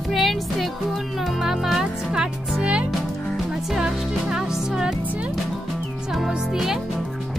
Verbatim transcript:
Friends देखুন মা মাছ কাটছে, মাছের আঁশটা আঁশ ছড়াচ্ছে চামচ দিয়ে।